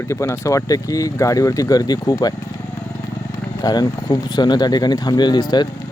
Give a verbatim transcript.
वरती पण असं वाटतं की गाडीवरती गर्दी खूप आहे, कारण खूप जण त्या ठिकाणी थांबलेले दिसत आहेत.